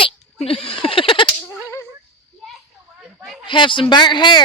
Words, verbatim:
Have some burnt hair.